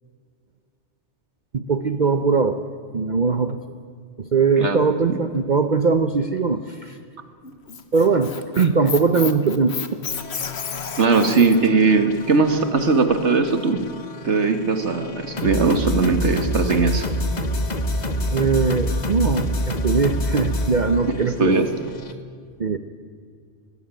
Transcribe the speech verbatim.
un poquito apurado en algunas ocasiones. Entonces he claro. estado, pensando, he estado pensando si sí o no. Pero bueno, tampoco tengo mucho tiempo. Claro, sí. Eh, ¿Qué más haces aparte de eso tú? ¿Te dedicas a estudiar o solamente estás en eso? Eh, no, estudié. Ya no quiero estudiar. Sí.